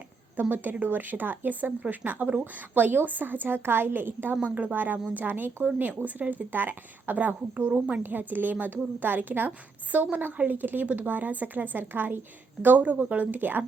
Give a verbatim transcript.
ತೊಂಬತ್ತೆರಡು ವರ್ಷದ S M Krishna ಅವರು ವಯೋಸಹಜ ಕಾಯಿಲೆಯಿಂದ ಮಂಗಳವಾರ ಮುಂಜಾನೆ ಕೊನೆ ಉಸಿರೆಳೆದಿದ್ದಾರೆ. ಅವರ ಹುಟ್ಟೂರು ಮಂಡ್ಯ ಜಿಲ್ಲೆ ಮಧೂರು ತಾಲೂಕಿನ ಸೋಮನಹಳ್ಳಿಯಲ್ಲಿ ಬುಧವಾರ ಸಕಲ ಸರ್ಕಾರಿ ಗೌರವಗಳೊಂದಿಗೆ